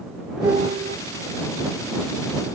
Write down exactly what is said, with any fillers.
(no speech)